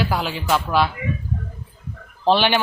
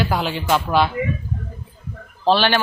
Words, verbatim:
তাহলে কিন্তু আপনারা অনলাইনে